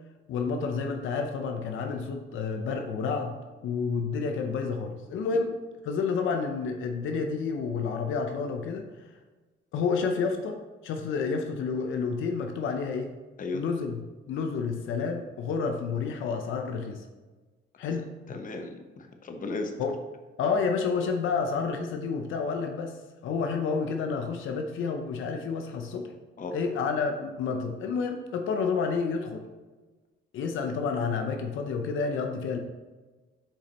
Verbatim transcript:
والمطر زي ما انت عارف طبعا كان عامل صوت آه، برق ورعد، والدنيا كانت بايظه خالص. المهم في ظل طبعا ان الدنيا دي والعربيه عطلانه وكده، هو شاف يافطه، شاف يافطه الأو- الاوتيل مكتوب عليها ايه؟ ايوه. نزل نزل السلام، غرف مريحه واسعار رخيصه. حلو. تمام. ربنا يستر. هو اه يا باشا، هو شاف بقى اسعار رخيصه دي وبتاع، وقال لك بس هو حلو قوي كده، انا هخش ابات فيها ومش عارف ايه، واصحى الصبح اه. ايه على مطر. المهم اضطر طبعا ايه يدخل يسأل طبعا عن اماكن فاضيه وكده، يعني يقضي فيها